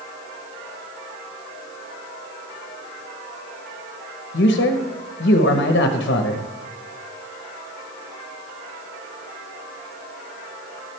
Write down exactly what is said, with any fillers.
You, sir? You are my adopted father.